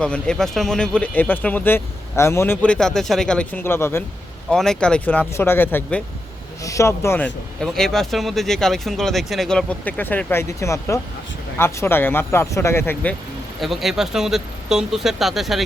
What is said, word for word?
পাবেন। এই পাঁচটার মণিপুরি এই পাঁচটার মধ্যে মণিপুরি তাঁতের শাড়ি কালেকশনগুলো পাবেন, অনেক কালেকশন আটশো টাকায় থাকবে সব ধরনের। এবং এই পাঁচটার মধ্যে যে কালেকশনগুলো দেখছেন এগুলো প্রত্যেকটা শাড়ির প্রাইস দিচ্ছি মাত্র আটশো টাকায়, মাত্র আটশো টাকায় থাকবে। এবং এই পাঁচটার মধ্যে তন্তুসের তাঁতের শাড়ি